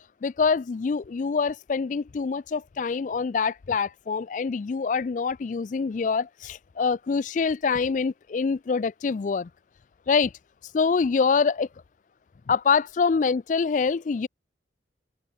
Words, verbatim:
because you you are spending too much of time on that platform and you are not using your uh, crucial time in in productive work, right? So your apart from mental health,